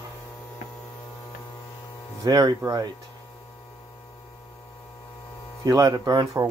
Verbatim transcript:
Very bright. If you let it burn for a